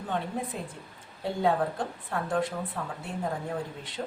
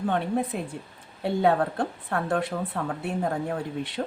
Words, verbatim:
Morning message. എല്ലാവർക്കും സന്തോഷവും സമൃദ്ധിയും നിറഞ്ഞ ഒരു വിഷു